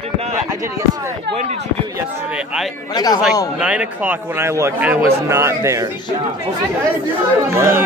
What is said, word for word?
Did not. Yeah, I did it yesterday. When did you do it yesterday? I when it I got was home. Like nine o'clock when I looked, and it was not there.